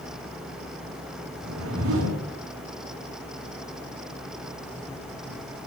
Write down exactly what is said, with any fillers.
(no speech)